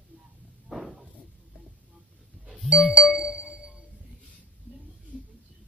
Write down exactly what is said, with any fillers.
(no speech)